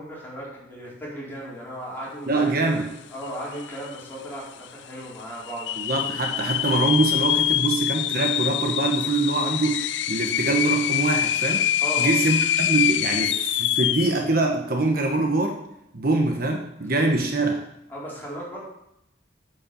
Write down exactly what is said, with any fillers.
خبرك يرتجل جامد انا قاعد لا جامد اه قاعد الكلام بس هو طلع حلو مع بعض بالظبط. حتى حتى مروان موسى اللي هو كاتب بص كام تراك ورابر بقى المفروض ان هو عنده الارتجال ده رقم واحد فاهم؟ اه جه سيب يعني في دقيقه كده الكابونجا رموا له جول بوم فاهم؟ جاي من الشارع اه بس خلي بالك